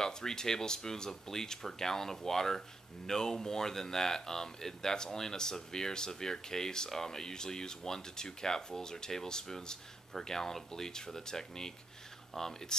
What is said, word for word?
About three tablespoons of bleach per gallon of water, no more than that. Um, it, that's only in a severe, severe case. Um, I usually use one to two capfuls or tablespoons per gallon of bleach for the technique. Um, it's